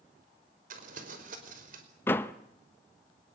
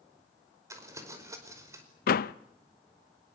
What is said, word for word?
(no speech)